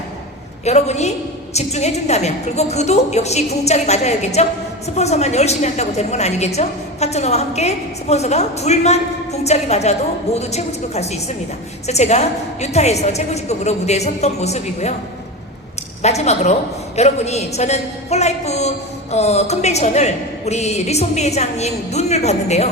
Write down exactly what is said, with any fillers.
여러분이 집중해 준다면, 그리고 그도 역시 궁짝이 맞아야겠죠? 스폰서만 열심히 한다고 되는 건 아니겠죠? 파트너와 함께 스폰서가 둘만 궁짝이 맞아도 모두 최고 직급 갈 수 있습니다. 그래서 제가 유타에서 최고 직급으로 무대에 섰던 모습이고요. 마지막으로 여러분이, 저는 폴라이프 어, 컨벤션을 우리 리손비 회장님 눈을 봤는데요.